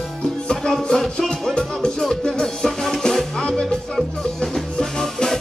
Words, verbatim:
cinquante-cinq choses.